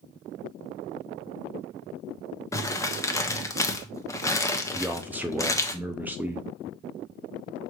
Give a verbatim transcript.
The officer laughed nervously.